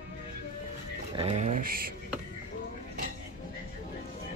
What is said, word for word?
Ash.